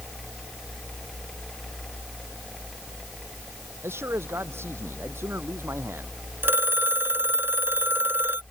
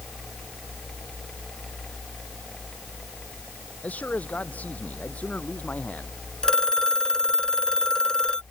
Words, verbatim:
As sure as God sees me, I'd sooner lose my hand.